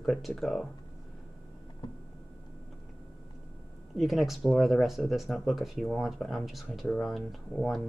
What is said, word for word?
good to go. You can explore the rest of this notebook if you want, but I'm just going to run one